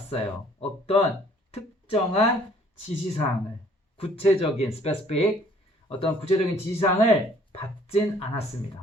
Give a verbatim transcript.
왔어요. 어떤 특정한 지시사항을, 구체적인 specific, 어떤 구체적인 지시사항을 받진 않았습니다.